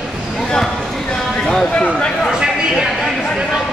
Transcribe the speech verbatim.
Nice.